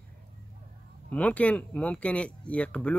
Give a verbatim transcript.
ممكن ممكن يقبلوا